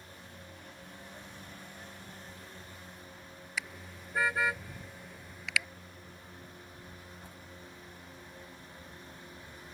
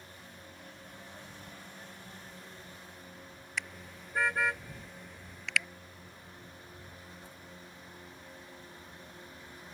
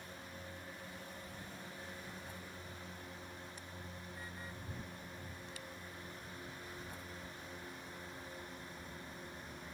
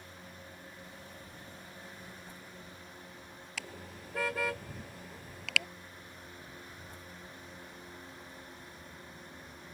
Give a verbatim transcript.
(no speech)